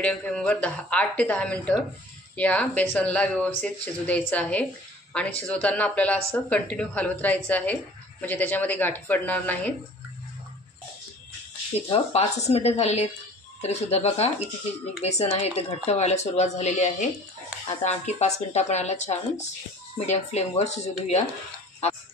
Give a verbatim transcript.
Medium फ्लेमवर दहा आठ ते दहा मिनटं या बेसनला व्यवस्थित शिजू द्यायचं आहे आणि शिजवताना आपल्याला असं कंटिन्यू हलवत राहायचं आहे म्हणजे त्याच्यामध्ये गाठी पडणार नाहीत। इथं पाचच मिनिटं झालेली आहेत तरी सुद्धा बघा इथे हे बेसन आहे ते घट्ट व्हायला सुरुवात झालेली आहे। आता आणखी पाच मिनिटं आपण याला छान मीडियम फ्लेमवर शिजू देऊया।